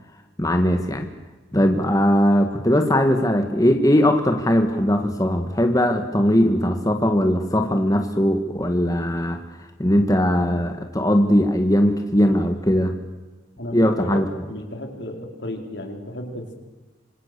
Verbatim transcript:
مع الناس يعني. طيب آه كنت بس عايز اسالك ايه ايه اكتر حاجه بتحبها في السفر؟ بتحب بقى الطريق بتاع السفر ولا السفر نفسه ولا ان انت تقضي ايام كتير او كده؟ انا ايه مش اكتر حاجه بحب بتحبها؟ مش بحب الطريق، يعني بحب